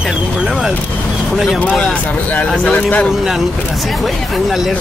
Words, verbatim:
¿Algún problema? Una llamada anónima, una, así fue, fue una alerta.